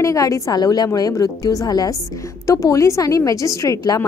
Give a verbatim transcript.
गाडी चालवल्यामुळे मृत्यू झाल्यास तो पोलीस आणि मॅजिस्ट्रेटला